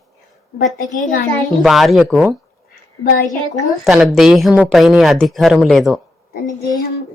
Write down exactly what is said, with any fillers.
బతకే గాని భార్యకు భార్యకు తన దేహము పైన అధికారం లేదు. తన దేహం